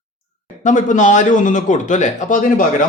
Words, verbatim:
നമ്മളിപ്പോൾ നാല് ഒന്നൊന്ന് കൊടുത്തു അല്ലേ. അപ്പോൾ അതിന് പകരം